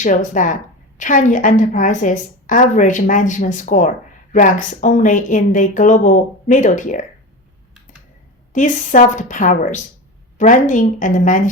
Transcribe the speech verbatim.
shows that Chinese enterprises' average management score ranks only in the global middle tier. These soft powers, branding and management